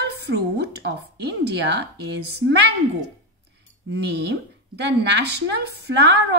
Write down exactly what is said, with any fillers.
fruit of India is mango. Name the national flower